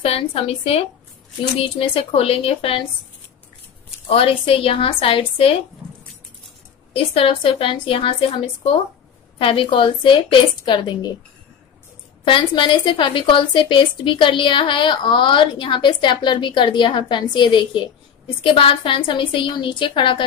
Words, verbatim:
Friends हम इसे यूं बीच में से खोलेंगे फ्रेंड्स, और इसे यहाँ साइड से इस तरफ से फ्रेंड्स यहाँ से हम इसको फेविकॉल से पेस्ट कर देंगे। फ्रेंड्स मैंने इसे फेविकॉल से पेस्ट भी कर लिया है और यहाँ पे स्टेपलर भी कर दिया है फ्रेंड्स, ये देखिए। इसके बाद फ्रेंड्स हम इसे यूं नीचे खड़ा कर